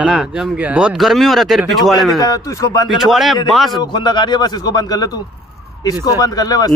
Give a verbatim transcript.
है ना, जम गया। बहुत गर्मी हो रहा है तेरे पिछवाड़े में। तू इसको बंद, पिछवाड़े में बांस खुंदाकारी है, बस इसको बंद कर ले, तू इसको बंद कर ले बस।